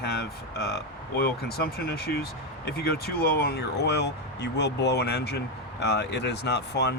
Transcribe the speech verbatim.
have uh, oil consumption issues. If you go too low on your oil, you will blow an engine. Uh, it is not fun.